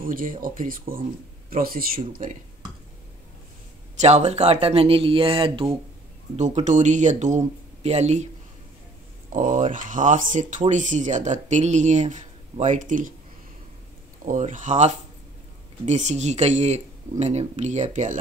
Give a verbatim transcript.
भूजे और फिर इसको हम प्रोसेस शुरू करें। चावल का आटा मैंने लिया है दो दो कटोरी या दो प्याली, और हाफ से थोड़ी सी ज़्यादा तिल लिए हैं, वाइट तिल, और हाफ देसी घी का ये मैंने लिया है प्याला।